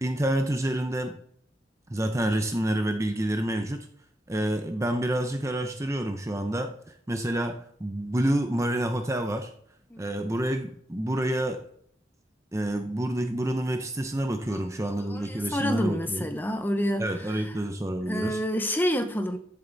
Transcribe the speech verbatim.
İnternet üzerinde zaten resimleri ve bilgileri mevcut. Ee, ben birazcık araştırıyorum şu anda. Mesela Blue Marina Hotel var. Ee, buraya buraya e, buradaki buranın web sitesine bakıyorum şu anda, buradaki Oraya resimlere soralım bakıyorum. mesela. Oraya Evet, arayıp da sorabiliriz. e, şey yapalım.